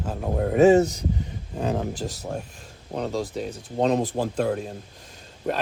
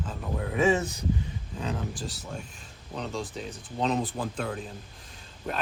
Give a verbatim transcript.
I don't know where it is, and I'm just like, one of those days. It's one almost one thirty, and